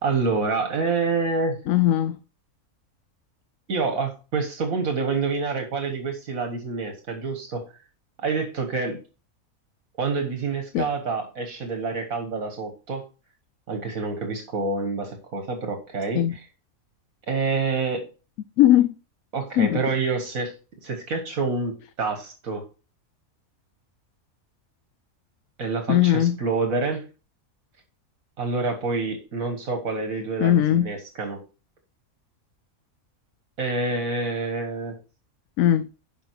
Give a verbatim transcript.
Allora, eh, Mhm. io a questo punto devo indovinare quale di questi la disinnesca, giusto? Hai detto che quando è Sì. disinnescata esce dell'aria calda da sotto, anche se non capisco in base a cosa, però ok. Sì. Eh, ok, però io se, se schiaccio un tasto e la faccio Mhm. esplodere, allora poi non so quale dei due la Mhm. disinnescano. Eh, Mm.